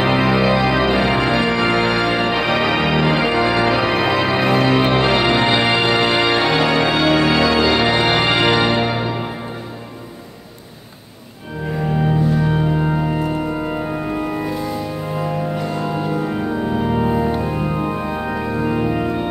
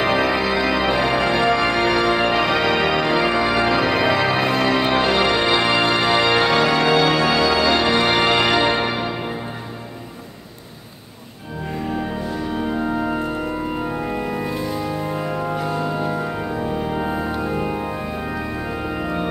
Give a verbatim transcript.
(no speech)